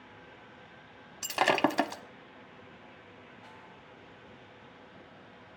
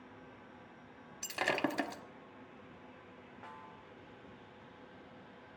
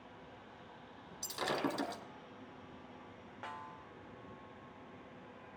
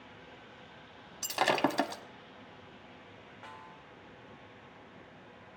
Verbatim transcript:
(no speech)